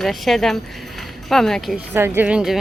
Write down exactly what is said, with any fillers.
siedem. Mamy jakieś za dziewięć dziewięćdziesiąt.